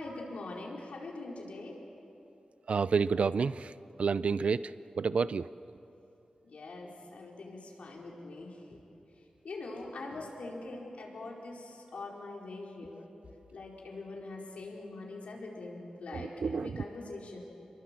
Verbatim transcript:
Hi, good morning. How are you doing today? Uh, very good evening. Well, I'm doing great. What about you? Yes, everything is fine with me. You know, I was thinking about this on my way here. Like everyone has saying money is everything, like in every conversation.